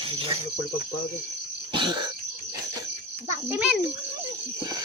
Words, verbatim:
Bigla ko pagpagpagod. Bakit men?